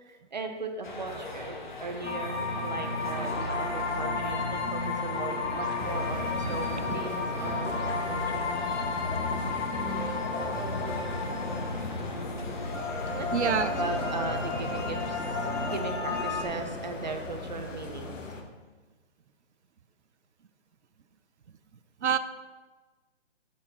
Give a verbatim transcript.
and put a pause earlier, unlike uh, in other countries that focus on more, much more on slow pace or technology. Let's talk Yeah, about uh, the gimmick, gimmick practices and their cultural meanings. uh,